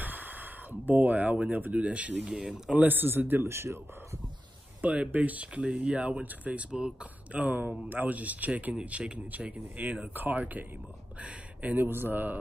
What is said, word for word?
Boy, I would never do that shit again. Unless it's a dealership. But basically, yeah, I went to Facebook. Um, I was just checking it, checking it, checking it. And a car came up. And it was a... Uh,